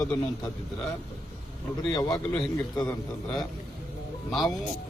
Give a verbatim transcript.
ಅನ್ನುವಂಥದ್ದಿದ್ರೆ ನೋಡ್ರಿ ಯಾವಾಗಲೂ ಹೆಂಗಿರ್ತದಂತಂದ್ರೆ ನಾವು